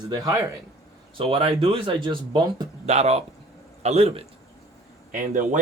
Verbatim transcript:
the higher end. So what I do is I just bump that up a little bit. And the way